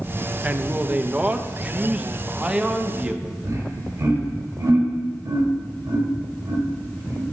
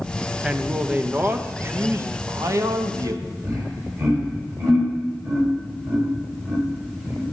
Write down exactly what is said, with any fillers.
And will they not choose ions?